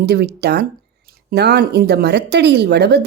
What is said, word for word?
விட்டான். நான் இந்த மரத்தடியில் வடபத்திர